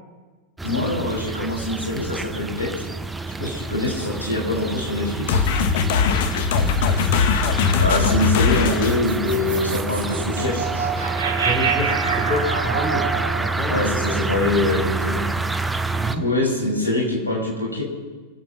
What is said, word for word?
Moi, j'ai commencé une série, ça s'appelle Bête. Je sais pas si tu connais, c'est sorti il y a pas longtemps sur Netflix. Ah, c'est une série un peu où ça parle de spécial. Ouais, c'est une série qui parle du poké.